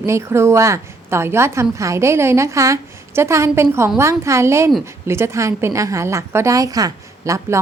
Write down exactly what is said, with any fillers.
ในครัวต่อยอดทำขายได้เลยนะคะจะทานเป็นของว่างทานเล่นหรือจะทานเป็นอาหารหลักก็ได้ค่ะรับรอง